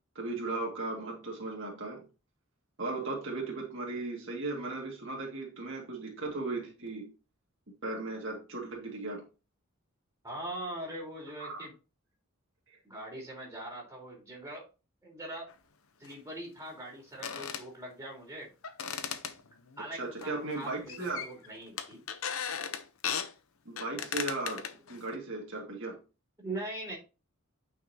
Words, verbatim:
तभी जुड़ाव का महत्व समझ में आता है। और बताओ, तबीयत तबीयत तुम्हारी सही है? मैंने अभी सुना था कि तुम्हें कुछ दिक्कत हो गई थी, पैर में शायद चोट लग गई थी क्या? हाँ, अरे वो जो है कि गाड़ी से मैं जा रहा था, वो एक जगह जरा स्लीपरी था, गाड़ी सरक गई, चोट लग गया मुझे। अच्छा हालांकि अच्छा, उतना क्या अपनी खास बाइक से गंभीर या चोट नहीं थी। बाइक से या गाड़ी से, चार पहिया? नहीं नहीं,